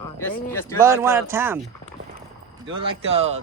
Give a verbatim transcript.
Yes, yes, burn one at a time. Do you like the